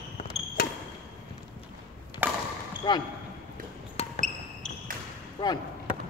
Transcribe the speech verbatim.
Run. Run.